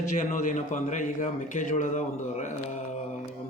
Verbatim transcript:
ಅನ್ನೋದೇನಪ್ಪ ಅಂದರೆ ಈಗ ಮೆಕ್ಕೆಜೋಳದ ಒಂದು